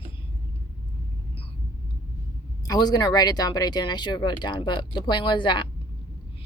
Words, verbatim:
I was gonna write it down, but I didn't. I should have wrote it down. But the point was that